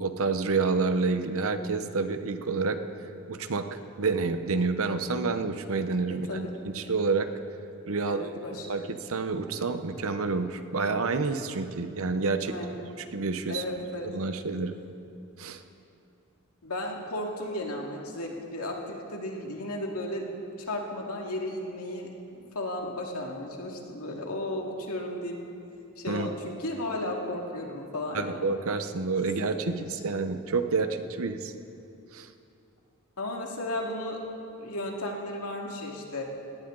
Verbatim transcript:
O tarz rüyalarla ilgili. Herkes tabii ilk olarak uçmak deniyor, deniyor. Ben olsam ben de uçmayı denerim. Yani bilinçli olarak rüyalarımı fark etsem ve uçsam mükemmel olur. Bayağı aynı his çünkü. Yani gerçekmiş gibi yaşıyorsun olan şeyleri. Ben korktum gene ama hiç zevkli bir aktivite değildi. Yine de böyle çarpmadan yere inmeyi falan başarmaya çalıştım böyle. O uçuyorum deyip şey Hı. oldu. Çünkü hala korkuyorum falan Tabii yani. korkarsın doğru. E, gerçek his yani. Çok gerçekçi bir his. Ama mesela bunu yöntemleri varmış ya işte